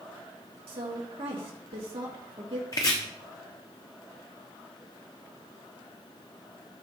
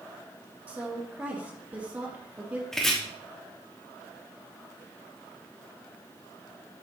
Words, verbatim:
So with Christ, we sought forgiveness.